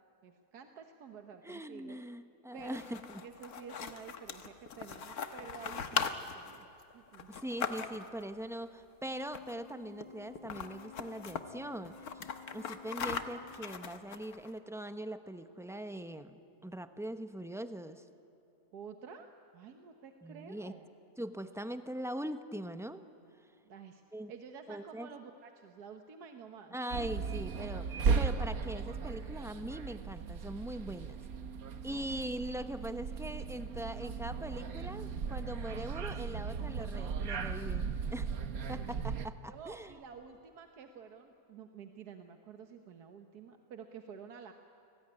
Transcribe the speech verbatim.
Me encanta ese conversar contigo, pero en estos días una diferencia que tenemos, pero ahí sí, Sí, sí, sí, por eso no, pero, pero también no creas, también me gusta la de acción. Estoy pendiente que va a salir el otro año la película de Rápidos y Furiosos. ¿otra? Ay, no te Y es- creo. supuestamente es la última, ¿no? Ay, ellos ya están como Entonces, los borrachos, la última y no más. ay, sí, pero, pero para que esas películas a mí me encantan, son muy buenas. Y lo que pasa es que en, toda- en cada película, cuando muere uno, en la otra lo, re- lo reviven. No, y la última que fueron, no, mentira, no me acuerdo si fue en la última, pero que fueron a la